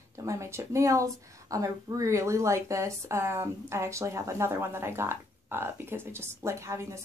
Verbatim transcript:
Don't mind my chipped nails. Um, I really like this. Um, I actually have another one that I got uh, because I just like having this